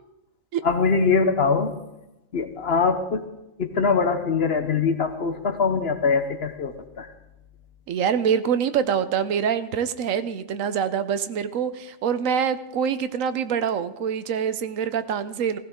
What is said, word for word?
आप मुझे ये बताओ कि आप इतना बड़ा सिंगर है दिलजीत, आपको उसका सॉन्ग नहीं आता है, ऐसे कैसे हो सकता है? यार मेरे को नहीं पता होता, मेरा इंटरेस्ट है नहीं इतना ज़्यादा, बस मेरे को। और मैं कोई कितना भी बड़ा हो, कोई चाहे सिंगर का तानसेन